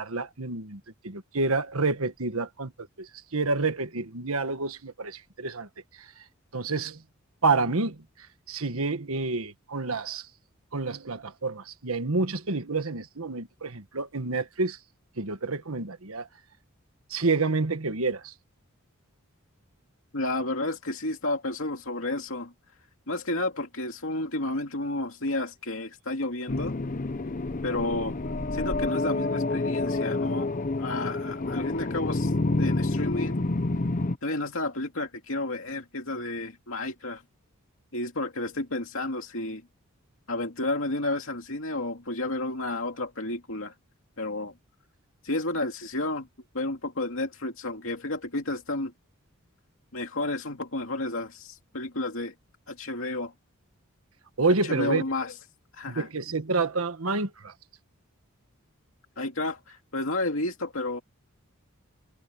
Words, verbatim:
en el momento en que yo quiera, repetirla cuantas veces quiera, repetir un diálogo si me pareció interesante. Entonces, para mí, sigue eh, con, las, con las plataformas. Y hay muchas películas en este momento, por ejemplo, en Netflix, que yo te recomendaría ciegamente que vieras. La verdad es que sí, estaba pensando sobre eso. Más que nada porque son últimamente unos días que está lloviendo, pero siento que no es la misma experiencia, ¿no? A, a, al fin de cabo, en streaming, todavía no está la película que quiero ver, que es la de Minecraft. Y es por que le estoy pensando si aventurarme de una vez al cine o pues ya ver una otra película. Pero sí es buena decisión ver un poco de Netflix, aunque fíjate que ahorita están mejores, un poco mejores las películas de H B O. Oye, H B O pero ve, más. ¿De qué se trata Minecraft? Minecraft, pues no la he visto, pero